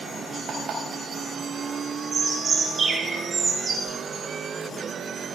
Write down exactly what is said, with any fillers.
(no speech)